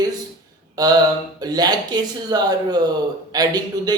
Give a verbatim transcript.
is um, lag cases are uh, adding to the